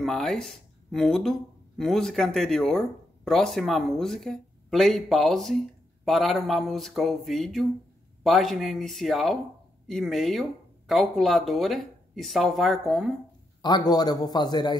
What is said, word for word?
mais, mudo, música anterior, próxima música, play e pause, parar uma música ou vídeo, página inicial, e-mail, calculadora e salvar como. Agora eu vou fazer a